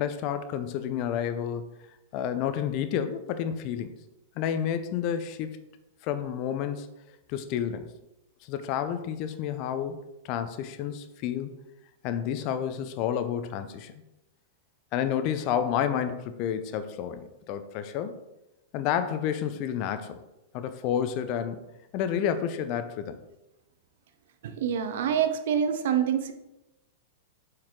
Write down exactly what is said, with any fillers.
I start considering arrival uh, not in detail but in feelings. And I imagine the shift from moments to stillness. So the travel teaches me how transitions feel, and this hours is all about transition. And I notice how my mind prepares itself slowly, without pressure, and that preparations feel natural, not a forced, and and I really appreciate that rhythm. Yeah, I experienced something